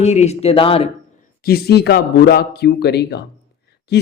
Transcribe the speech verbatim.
ही रिश्तेदार किसी का बुरा क्यों करेगा।